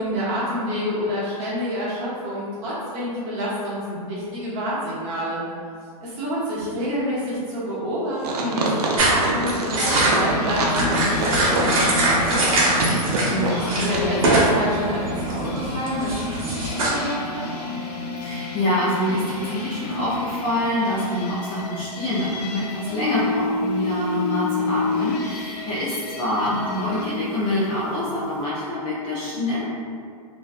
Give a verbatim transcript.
der Atemwege oder ständige Erschöpfung trotz wenig Belastung sind wichtige Warnsignale. Es lohnt sich, regelmäßig zu beobachten, wie sich die Atmung in der Zeit langfristig entwickelt. Ist dir in letzter Zeit schon etwas aufgefallen, das dich unsicherer macht? Ja, also mir ist tatsächlich schon aufgefallen, dass man außer beim Spielen dann manchmal etwas länger braucht, um wieder normal zu atmen. Er ist zwar neugierig und will raus, aber manchmal wirkt er schnell.